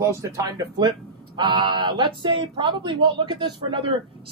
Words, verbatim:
close to time to flip. Uh, let's say probably won't look at this for another